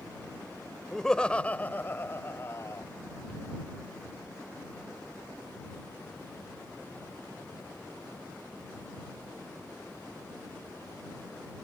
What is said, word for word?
(no speech)